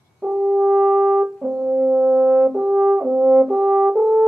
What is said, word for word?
(no speech)